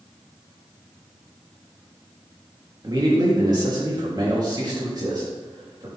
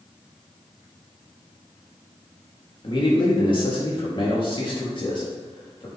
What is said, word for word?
Immediately the necessity for mail ceased to exist. The